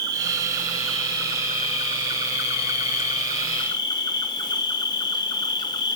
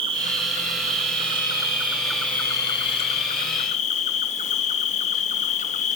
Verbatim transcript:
(no speech)